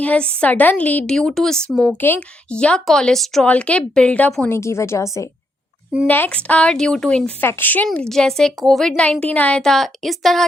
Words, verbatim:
है suddenly due to smoking या cholesterol के बिल्डअप होने की वजह से। Next are due to infection, जैसे कोविड नाइन्टीन आया था, इस तरह